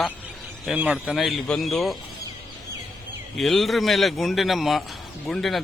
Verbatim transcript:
ಏನು ಮಾಡ್ತಾನೆ, ಇಲ್ಲಿ ಬಂದು ಎಲ್ಲರ ಮೇಲೆ ಗುಂಡಿನ ಮ ಗುಂಡಿನ